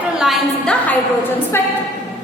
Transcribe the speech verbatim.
lines in the hydrogen spectrum.